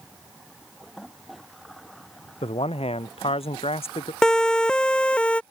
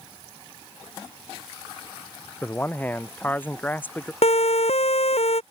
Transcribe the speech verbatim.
With one hand, Tarzan grasped the